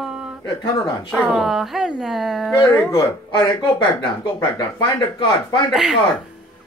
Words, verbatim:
Yeah, turn around. Say hello. Oh, hello. Very good. All right, go back down. Go back down. Find a card. Find a card.